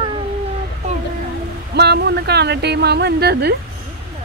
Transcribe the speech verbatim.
മാമു ഒന്ന് കാണട്ടെ. മാമു എന്താ അത്?